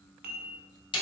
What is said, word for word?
(no speech)